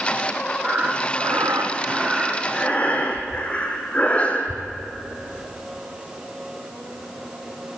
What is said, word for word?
(no speech)